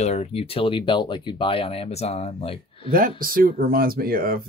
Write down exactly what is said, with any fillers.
utility belt like you'd buy on Amazon. Like that suit reminds me of